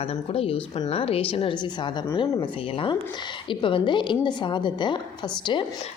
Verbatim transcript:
சாதம் கூட யூஸ் பண்ணலாம், ரேஷன் அரிசி சாதம்னு நம்ம செய்யலாம். இப்போ வந்து இந்த சாதத்தை ஃபஸ்ட்டு